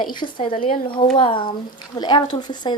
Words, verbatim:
ايه في الصيدليه اللي هو ولاقيه على طول في الصيدليه